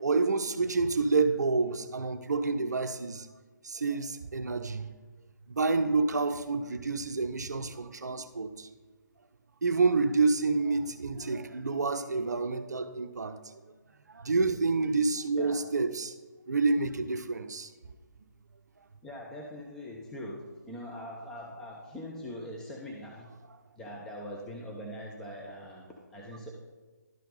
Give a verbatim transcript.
or even switching to L E D bulbs and unplugging devices saves energy. Buying local food reduces emissions from transport. Even reducing meat intake lowers environmental impact. Do you think these small Yeah, steps really make a difference? yeah, definitely it's true. You know, I've, I've, I've been to a seminar that, that was being organized by, uh, I think so,